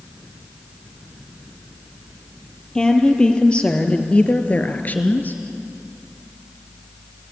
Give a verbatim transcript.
Can he be concerned in either of their actions?